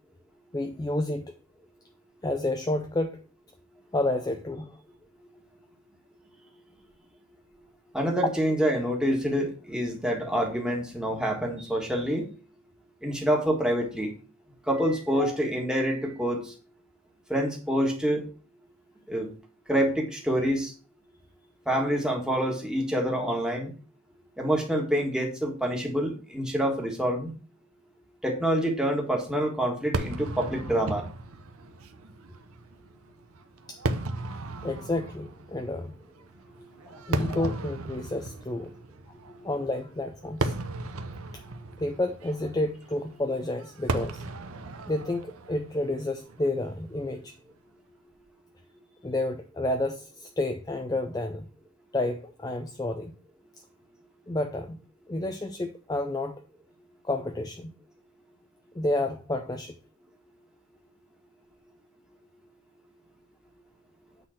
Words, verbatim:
We use it as a shortcut or as a tool. Another change I noticed is that arguments now happen socially instead of privately. Couples post indirect quotes, friends post uh, cryptic stories, families unfollows each other online. Emotional pain gets punishable instead of resolved. Technology turned personal conflict into public drama. Exactly. And uh, ego increases through online platforms. People hesitate to apologize because they think it reduces their uh, image. They would rather stay angry than type I am sorry. But uh, relationships are not competition, they are partnership.